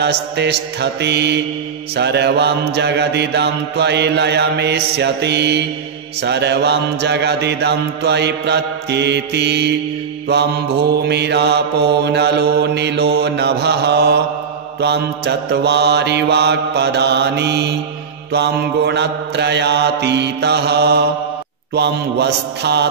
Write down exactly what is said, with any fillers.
अस्तिष्ठति सर्वं जगदिदं त्वयि लयमेष्यति सर्वं जगदिदं त्वयि प्रत्येति त्वं भूमिरापो नलो नीलो नभः त्वं चत्वारि वाक्पदानि त्वं गुणत्रयातीतः त्वं वस्था